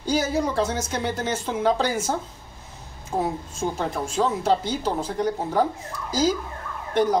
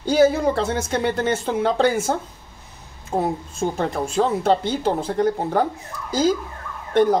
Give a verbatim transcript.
Y ellos lo que hacen es que meten esto en una prensa, con su precaución, un trapito, no sé qué le pondrán, y en la